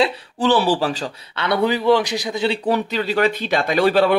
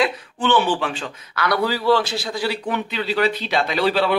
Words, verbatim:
উলম্ব উপাংশ। আনুভূমিক উপাংশের সাথে যদি কোণ তৈরি করে থিটা, তাহলে ওই বরাবর